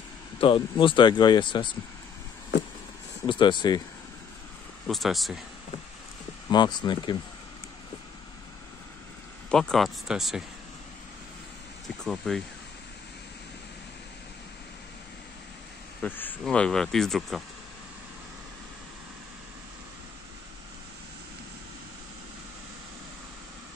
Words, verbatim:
Tā, uztaigājies esmu. Uztaisīju, uztaisīju māksliniekiem plakātus taisīju. Tikko bija. Lai varētu izdrukāt.